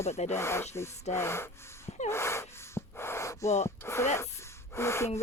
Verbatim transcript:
but they don't actually stay. Well, so that's looking